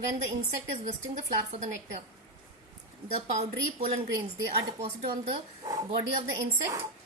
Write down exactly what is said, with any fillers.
when the insect is visiting the flower for the nectar. The powdery pollen grains, they are deposited on the body of the insect